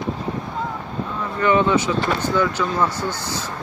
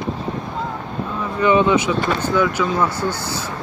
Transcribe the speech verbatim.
Arkadaşlar turistler için mahsus